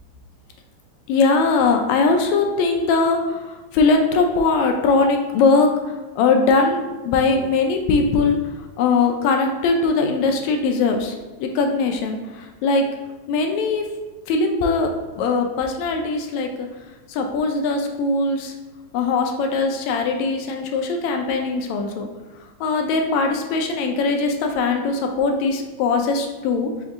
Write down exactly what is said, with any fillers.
Yeah, I also think the philanthropic work uh, done by many people uh, connected to the industry deserves recognition. Like many film uh, uh, personalities, like uh, suppose the schools, uh, hospitals, charities, and social campaignings also. Uh, their participation encourages the fan to support these causes too.